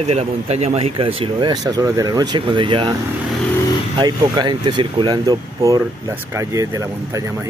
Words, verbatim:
De la montaña mágica de Siloé a estas horas de la noche, cuando ya hay poca gente circulando por las calles de la montaña mágica.